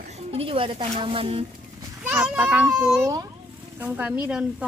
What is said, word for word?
Ini juga ada tanaman apa kangkung, kangkung kami dan